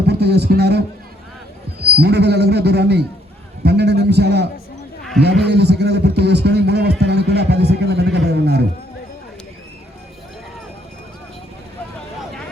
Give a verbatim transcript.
పూర్తి చేసుకున్నారు. మూడు వేల అడుగుల దూరాన్ని పన్నెండు నిమిషాల యాభై ఐదు సెకండ్లు పూర్తి చేసుకొని మూడవ స్థానానికి కూడా పది సెకండ్ల వెనుకబడి ఉన్నారు.